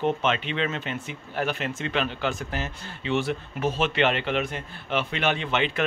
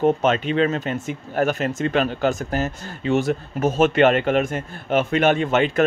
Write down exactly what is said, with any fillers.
को party wear में fancy as a fancy भी कर सकते हैं यूज़। बहुत प्यारे कलर्स हैं। फ़िलहाल ये वाइट कलर